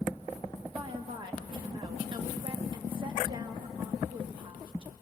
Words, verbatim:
By and by, we came out, and we went and sat down on the footpath.